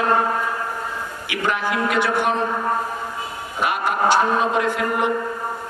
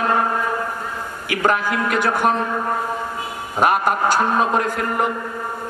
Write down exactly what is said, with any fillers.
ইব্রাহিমকে যখন রাত আচ্ছন্ন করে ফেলল,